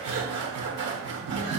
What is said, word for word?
(no speech)